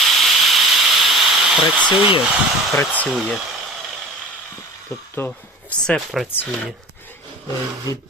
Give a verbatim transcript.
Працює, працює. Тобто все працює. Від